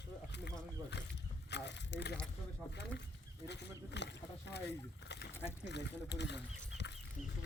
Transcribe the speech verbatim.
আসলে মানুষ বসে। আর এই যে হাতটা সাবধানে এরকমের যদি ছাটার সময় এই যে এক খেয়ে যায় তাহলে পরে যায়।